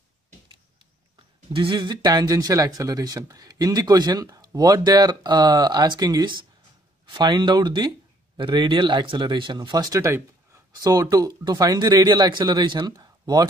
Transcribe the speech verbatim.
This is the tangential acceleration. In the question, what they are uh, asking is find out the radial acceleration, first type. So to, to find the radial acceleration, what